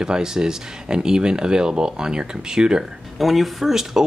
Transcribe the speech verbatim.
devices and even available on your computer. And when you first open